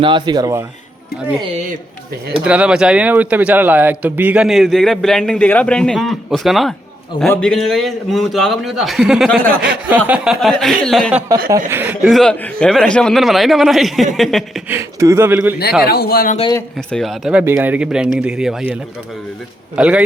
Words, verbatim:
नाश ही करवा अभी इतना सा बचा रही है ना, वो इतना बेचारा लाया है। तो बीगा नहीं देख रहा, ब्रांडिंग देख रहा, ब्रांडिंग उसका ना हुआ बीगा नहीं लगा, मुंह में तो आगा नहीं होता। फिर रक्षाबंधन बनाई ना बनाई तू तो बिल्कुल मैं कह रहा हूँ हुआ ना, सही बात है भाई। बीगा नहीं की ब्रांडिंग दिख रही है भाई, अलग हल्का